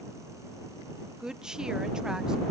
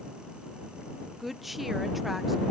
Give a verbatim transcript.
Good cheer attracts